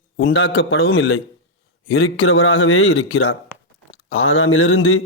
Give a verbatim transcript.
உண்டாக்கப்படவும் இல்லை, இருக்கிறவராகவே இருக்கிறார். ஆதாமிலிருந்து